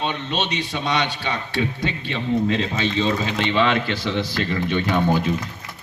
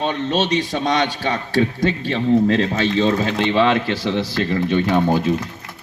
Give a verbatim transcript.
और लोधी समाज का कृतज्ञ हूं मेरे भाई और बहन परिवार के सदस्यगण जो यहाँ मौजूद हैं।